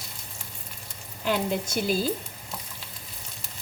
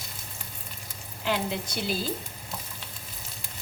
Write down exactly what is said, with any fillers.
and the chili.